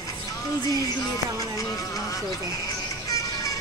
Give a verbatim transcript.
এই জিনিসগুলি আমার অনেক লস হয়ে যায়।